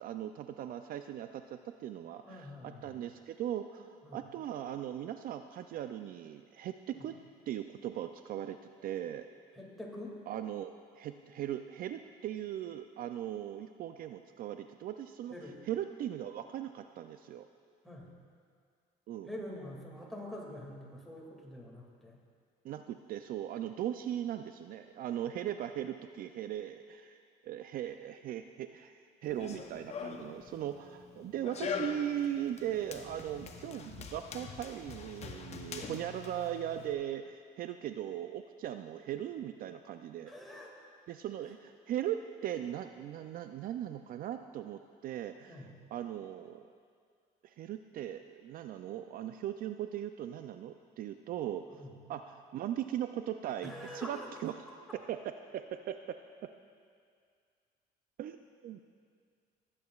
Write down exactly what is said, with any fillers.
あの、たまたま最初に当たっちゃったっていうのははいはいあったんですけど、あとは、あの、皆さんカジュアルに減ってくっていう言葉を使われてて、減ってく。あの、へ減る、減るっていう、あの、表現を使われてて、私その減る。減るっていう意味が分からなかったんですよ。はい。うん。減るのはその頭数が減るとかそういうことではなくて。なくって、そう、あの、動詞なんですね。あの、減れば減るとき、減れ、えへ、へ、へ、減ろみたいな感じの、その、で、私で、あの、今日学校帰りに、ほにゃらら屋で減るけど、奥ちゃんも減るみたいな感じで、で、その、減るってな、な、な、なんなのかなと思って、うん。あの、減るって何なのあの、標準語で言うと何なのって言うと、うん。あ、万引きのことたいってスラッと